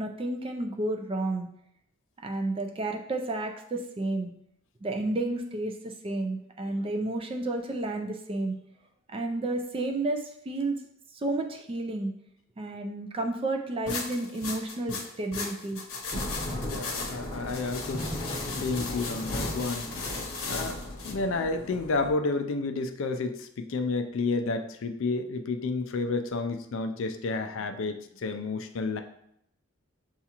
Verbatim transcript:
nothing can go wrong, and the characters acts the same, the ending stays the same, and the emotions also land the same, and the sameness feels so much healing, and comfort lies in emotional stability. I also being good on that one. Uh, when I think that about everything we discussed, it's became a clear that repeat, repeating favorite song is not just a habit; it's an emotional